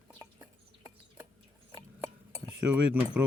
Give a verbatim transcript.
Все видно про